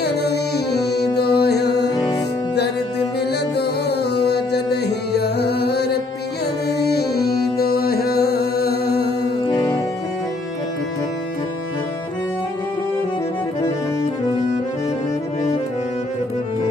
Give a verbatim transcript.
दर्द में लगा जदहि यार पियई दोया